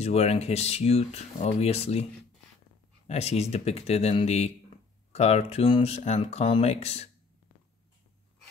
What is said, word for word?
He's wearing his suit, obviously, as he's depicted in the cartoons and comics.